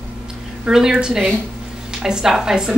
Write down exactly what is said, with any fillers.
Earlier today, I stopped. I submitted